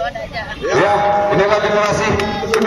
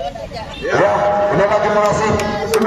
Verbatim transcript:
Ya, terima kasih.